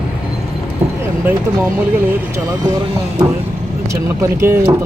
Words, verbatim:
ఎండ అయితే మామూలుగా లేదు, చాలా ఘోరంగా ఉంది. చిన్న పనికే